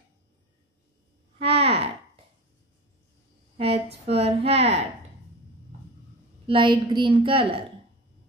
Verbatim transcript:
hat. H for hat. Light green color.